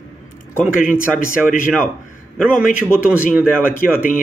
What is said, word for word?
Como que a gente sabe se é original? Normalmente o botãozinho dela aqui, ó, tem